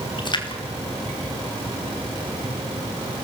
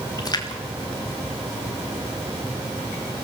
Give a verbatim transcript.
(no speech)